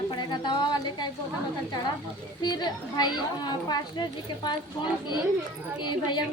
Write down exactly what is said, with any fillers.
पड़ेगा, दवा वाले का एक बोतल बोतल चढ़ा। फिर भाई पास्टर जी के पास फ़ोन की कि भैया